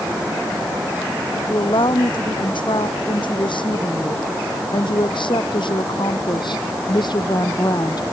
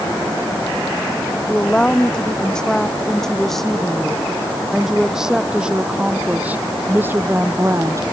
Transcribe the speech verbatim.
You allow me to be entrapped into receiving you, and you accept as your accomplice Mister Van Brandt,